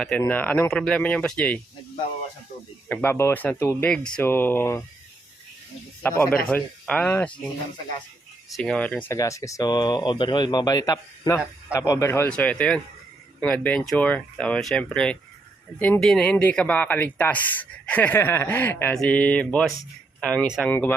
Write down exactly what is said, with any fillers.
Atin na, anong problema niya, Boss Jay? Nagbabawas ng tubig. Nagbabawas ng tubig, so top overhaul. Ah, singaw sa gasket. Singaw rin sa gasket. So overhaul, mga bali top, no? Top, top, top overhaul. So ito 'yun. Yung adventure. So syempre, hindi hindi ka makakaligtas. Kasi boss, ang isang